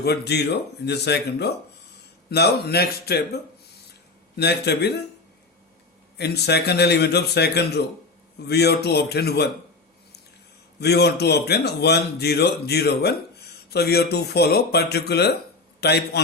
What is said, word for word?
got zero in the second row. Now next step, next step is in second element of second row, we have to obtain one. We want to obtain one, zero, zero, one. So we have to follow particular type on